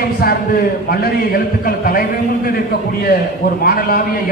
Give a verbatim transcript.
சார்ந்து மல்லரிய எழுத்துக்கள் தலைமையிலிருந்து இருக்கக்கூடிய ஒரு மாநிலவிய